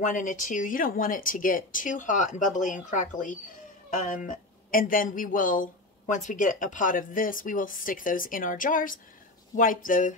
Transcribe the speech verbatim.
one and a two. You don't want it to get too hot and bubbly and crackly. Um, and then we will, once we get a pot of this, we will stick those in our jars, wipe the